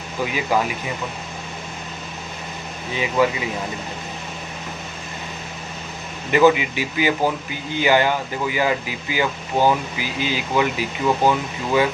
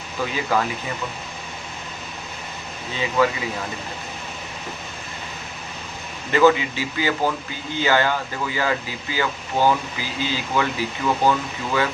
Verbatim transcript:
तो ये कहाँ लिखे हैं अपन, ये एक बार के लिए यहाँ लिख देते हैं। देखो D P upon P E आया, देखो यार D P upon P E equal D Q upon Q F